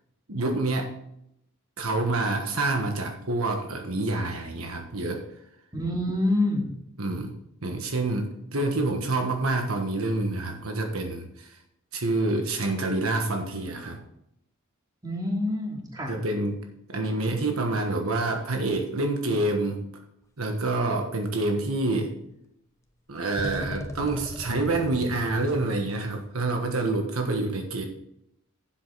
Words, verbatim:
ยุคเนี้ยเขามาสร้างมาจากพวกเอ่อนิยายอะไรเงี้ยครับเยอะอืมอืมอย่างเช่นเรื่องที่ผมชอบมากๆตอนนี้เรื่องหนึ่งนะครับก็จะเป็นชื่อแชงกรีล่าฟอนเทียครับอืมค่ะจะเป็นอนิเมะที่ประมาณแบบว่าพระเอกเล่นเกมแล้วก็เป็นเกมที่เอ่อต้องใช้แว่น วี อาร์ เล่นอะไรอย่างเงี้ยครับแล้วเราก็จะหลุดเข้าไปอยู่ในเกม